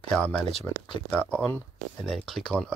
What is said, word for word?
power management. Click that on and then click on